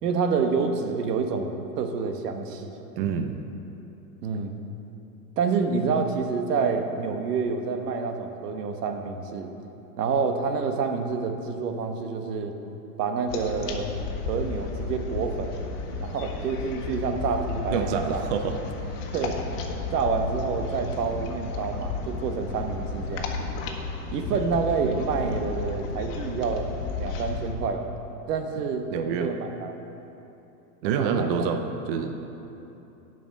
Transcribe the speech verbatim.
因为它的油脂有一种特殊的香气。嗯嗯，但是你知道，其实，在纽约有在卖那种和牛三明治，然后它那个三明治的制作方式就是把那个和牛直接裹粉，然后丢进去像炸猪排用炸的，对，炸完之后再包面包嘛，就做成三明治这样，一份大概也卖台币要两三千块，但是纽约买来，纽约好像很多种，就是